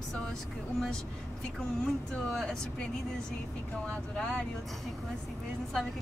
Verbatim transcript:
Pessoas que umas ficam muito surpreendidas e ficam a adorar e outras ficam assim mesmo, não sabem o que